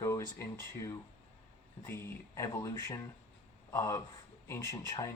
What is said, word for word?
goes into the evolution of ancient China